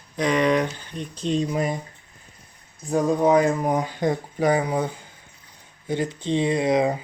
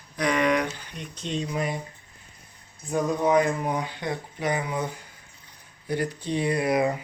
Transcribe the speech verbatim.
е, який ми заливаємо, купляємо рідкі